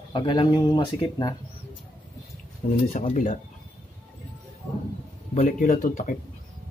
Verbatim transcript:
Pag alam nyo masikip na, ano din sa kabila, balik nyo lang itong takip.